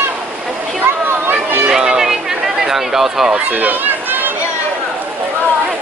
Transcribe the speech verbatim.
海 Q 啊，非常高，超好吃的。